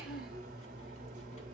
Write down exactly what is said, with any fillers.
(no speech)